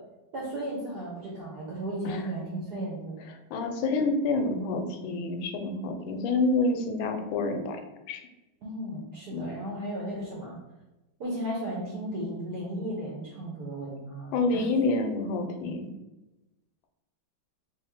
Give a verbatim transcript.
那孙燕姿好像不是港台歌手，我以前很喜欢听孙燕姿。啊，孙燕姿也很好听，是很好听。孙燕姿是新加坡人吧，应该是。嗯，是的。然后还有那个什么，我以前还喜欢听林林忆莲唱歌，我的妈！哦，林忆莲很好听。